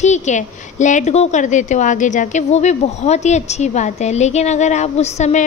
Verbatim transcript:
ठीक है, let go कर देते हो आगे जाके, वो भी बहुत ही अच्छी बात है। लेकिन अगर आप उस समय